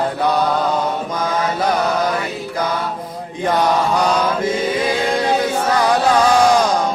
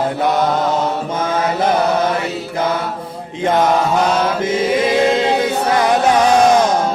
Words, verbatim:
সালাম আলাইকা ইয়া হাবিব সালাম